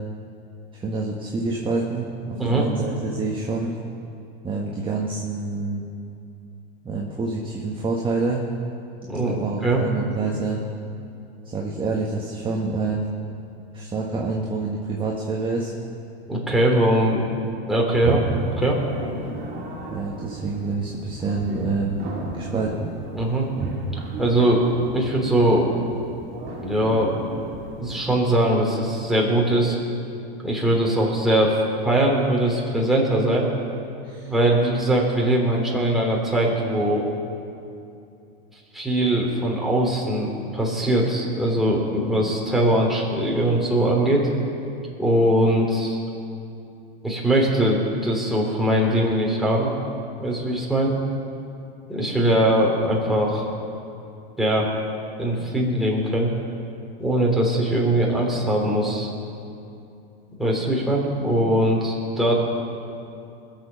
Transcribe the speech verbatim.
ich bin da so zwiegespalten. Auf der einen Mhm. Seite sehe ich schon, ähm, die ganzen, ähm, positiven Vorteile, Oh, aber auf der okay. anderen Seite sage ich ehrlich, dass es schon ein starker Eindrung in die Privatsphäre ist. Okay, warum? Ja, okay, ja, okay. Ja, deswegen bin ich so ein bisschen ähm, gespalten. Mhm. Also, ich würde so, ja, schon sagen, dass es sehr gut ist. Ich würde es auch sehr feiern, würde es präsenter sein, weil, wie gesagt, wir leben halt schon in einer Zeit, wo viel von außen passiert, also was Terroranschläge und so angeht. Und ich möchte das so für mein Ding nicht haben. Weißt du, wie ich es meine? Ich will ja einfach, ja, in Frieden leben können, ohne dass ich irgendwie Angst haben muss. Weißt du, wie ich meine? Und da